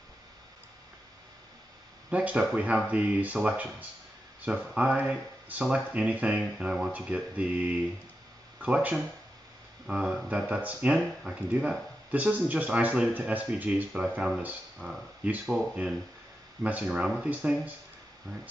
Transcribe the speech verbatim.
Next up, we have the selections. So if I select anything and I want to get the collection uh, that that's in, I can do that. This isn't just isolated to S V Gs, but I found this uh, useful in messing around with these things. All right,